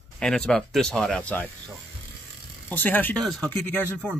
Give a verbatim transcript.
And it's about this hot outside, so we'll see how she does. I'll keep you guys informed.